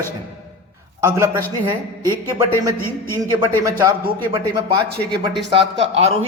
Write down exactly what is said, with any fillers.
प्रश्न। अगला प्रश्न है एक के बटे में तीन, तीन के बटे में चार, दो के बटे में पांच, छह के बटे सात का आरोही